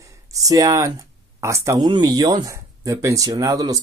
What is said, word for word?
sean hasta un millón de pensionados los